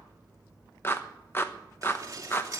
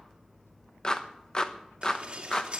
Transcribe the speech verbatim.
(no speech)